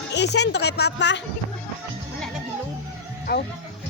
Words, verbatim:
I-send to kay Papa. Wala na, giload. Aw.